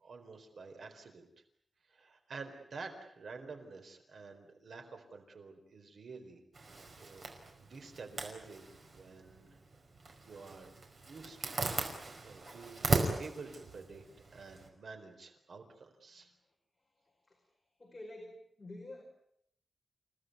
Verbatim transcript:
almost by accident. And that randomness and lack of control is really, you know, destabilizing when you are used to you know, being able to predict and manage outcomes. Okay, like, do you